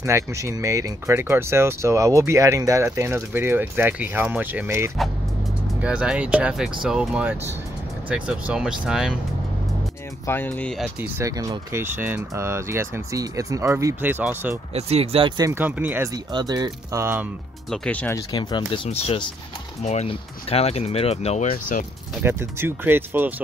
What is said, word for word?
snack machine made in credit card sales. So I will be adding that at the end of the video, exactly how much it made. Guys, I hate traffic so much. It takes up so much time. And finally at the second location, uh, as you guys can see, it's an R V place also. It's the exact same company as the other um, location I just came from. This one's just more in the kind of like in the middle of nowhere. So I got the two crates full of